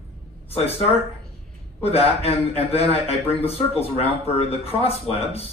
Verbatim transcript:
So I start with that, and, and then I, I bring the circles around for the cross webs.